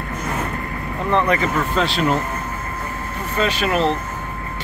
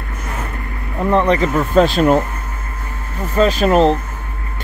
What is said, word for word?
I'm not like a professional professional